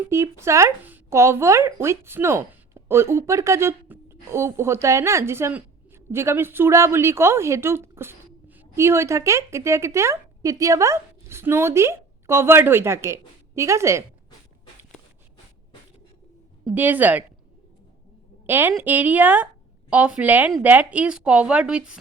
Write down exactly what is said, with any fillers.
Tips are cover with snow. ऊपर का जो होता है ना जिसे हम जेको आमी चूड़ा बुली कওঁ हेतु कि হৈ থাকে केতিয়া केতিয়া केতিয়াबा स्नो दी कवर्ड হৈ থাকে ठीक আছে। Desert an area of land that is covered with